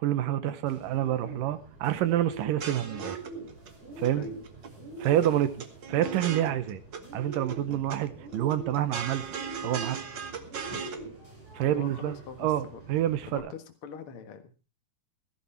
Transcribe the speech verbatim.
كل ما حاجه تحصل انا بروح لها عارفه ان انا مستحيل اسيبها من الاخر، فاهم؟ فهي ضمنتني، فهي بتعمل اللي هي عايزاه. عارف انت لما تضمن واحد اللي هو انت مهما عملت هو معاك، فهي بالنسبه لي اه هي مش فارقه. كل واحد هي